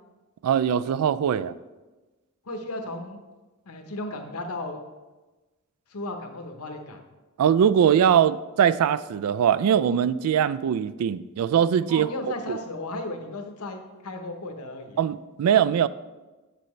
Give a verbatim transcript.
呃，有时候会啊。会需要从呃基隆港搭到苏澳港或者花莲港。哦，如果要再杀死的话，因为我们接案不一定，有时候是接哦，你有货柜。在杀死，我还以为你都是在开货柜的而已。哦，没有没有，